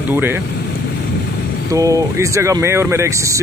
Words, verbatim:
दूर है। तो इस जगह मैं और मेरे एक शिष्य